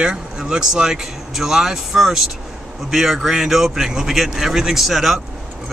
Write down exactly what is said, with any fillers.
It looks like July first will be our grand opening. We'll be getting everything set up.